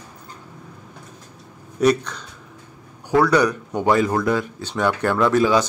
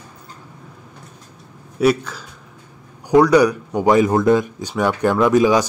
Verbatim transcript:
एक holder, mobile holder, इसमें आप कैमरा भी लगा